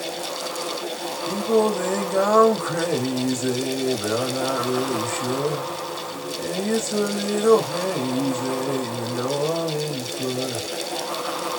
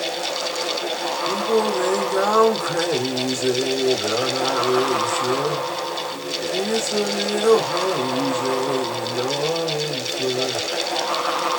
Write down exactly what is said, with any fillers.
People may go crazy, but I'm not really sure. It's a little hazy, you know I'm sure.